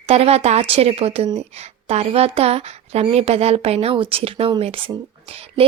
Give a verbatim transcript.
తర్వాత ఆశ్చర్యపోతుంది. తర్వాత రమ్య పెదాలపైన ఓ చిరునవ్వు మెరిసింది. లే